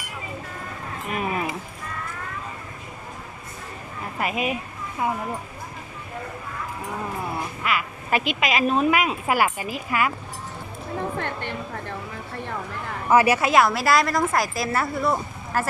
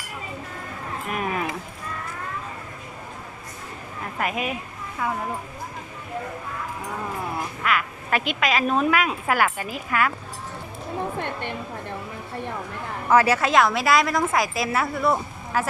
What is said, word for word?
อ่าอ่าใส่ให้เข้านะลูกอ๋ออ่ะตะกี้ไปอันนู้นมั่งสลับกันนี้ครับไม่ต้องใส่เต็มค่ะเดี๋ยวมันเขย่าไม่ได้อ๋อเดี๋ยวเขย่าไม่ได้ไม่ต้องใส่เต็มนะคือลูกอ่ะ